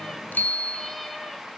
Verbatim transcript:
(no speech)